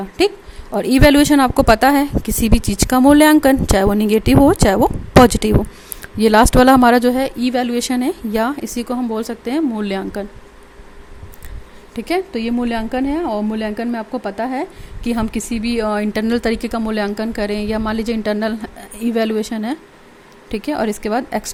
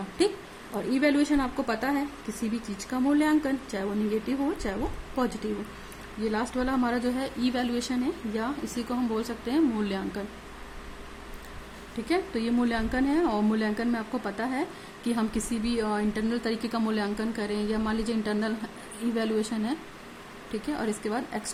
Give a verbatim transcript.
ठीक। और इवैल्यूएशन आपको पता है, किसी भी चीज़ का मूल्यांकन, चाहे वो निगेटिव हो चाहे वो पॉजिटिव हो। ये लास्ट वाला हमारा जो है इवैल्यूएशन है, या इसी को हम बोल सकते हैं मूल्यांकन। ठीक है, तो ये मूल्यांकन है। और मूल्यांकन में आपको पता है कि हम किसी भी इंटरनल तरीके का मूल्यांकन करें, या मान लीजिए इंटरनल इवैल्यूएशन है, ठीक है, और इसके बाद एक्स